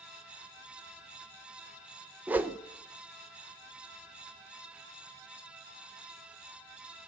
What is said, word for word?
(no speech)